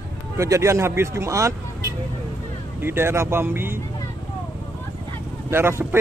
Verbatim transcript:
Kejadian habis Jumat di daerah Bambi, daerah Sepe.